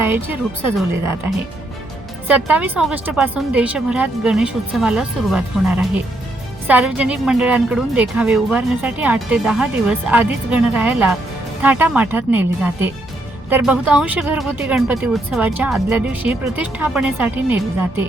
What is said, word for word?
चे रूप सजवले जात आहे। सत्तावीस ऑगस्ट पासून देशभरात गणेश उत्सवाला सुरुवात होणार आहे। सार्वजनिक मंडळांकडून देखावे उभारण्यासाठी आठ ते दहा दिवस आधीच गणरायाला थाटामाठात नेले जाते, तर बहुतांश घरगुती गणपती उत्सवाच्या आदल्या दिवशी प्रतिष्ठापनेसाठी नेले जाते।